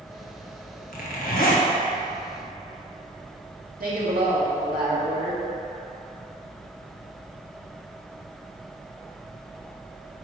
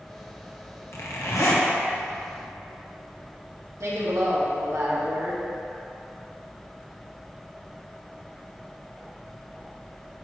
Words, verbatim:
Taken below, the latter ordered.